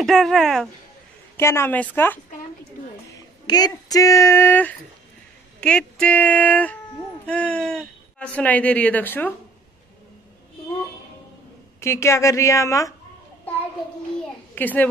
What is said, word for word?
डर रहा है। क्या नाम है इसका? इसका नाम किट्टू है। किट्टू किट्टू बात सुनाई दे रही है दक्षु कि क्या कर रही है अम्मा? किसने